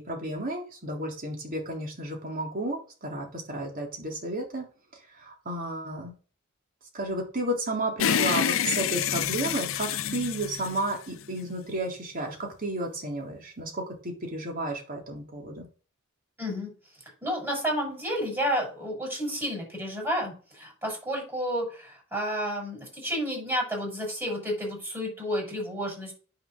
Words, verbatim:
проблемой. С удовольствием тебе, конечно же, помогу, стара постараюсь дать тебе советы. А, скажи, вот ты вот сама пришла вот с этой проблемой, как ты ее сама и изнутри ощущаешь? Как ты ее оцениваешь? Насколько ты переживаешь по этому поводу? Мгм. Ну, на самом деле я о очень сильно переживаю, поскольку, ам, в течение дня-то вот за всей вот этой вот суетой, тревожностью